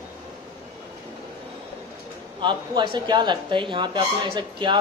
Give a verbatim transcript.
आपको ऐसा क्या लगता है यहाँ पे आपने ऐसा क्या